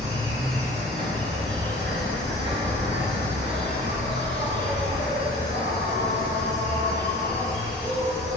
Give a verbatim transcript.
(no speech)